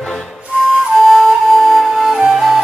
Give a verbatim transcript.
(no speech)